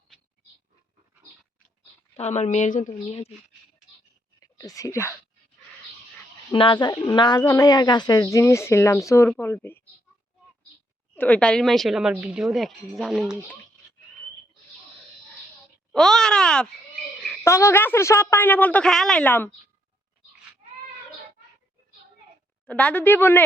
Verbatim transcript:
তা আমার মেয়ের জন্য নিয়ে যাই একটা সিরা। না না জানাইয়া গাছের জিনিস ছিলাম, চোর বলবে। তো ওই বাড়ির মাইশ হইলে আমার ভিডিও দেখে, জানেনি তো। ও আরাফ, তখন গাছের সব পাইনাপল তো খেয়াল আইলাম, দাদু দিব নে।